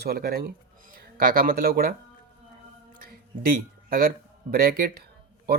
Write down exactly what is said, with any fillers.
Solve करेंगे। का का मतलब गुणा डी, अगर ब्रैकेट और